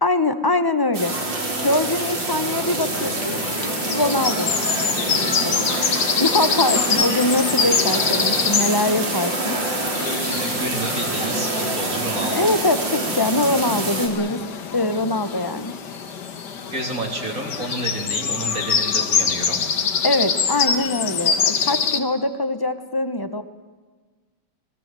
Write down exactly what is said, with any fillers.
Aynı, aynen öyle. Gördüğünüz sahneye bir bakın. Ronaldo. Ne yaparsın? Bugün nasıl geçersin? Neler yaparsın? Evet, evet. Cristiano Ronaldo bildiğiniz Ronaldo yani. Gözümü açıyorum, onun elindeyim, onun bedeninde uyanıyorum. Evet, aynen öyle. Kaç gün orada kalacaksın ya da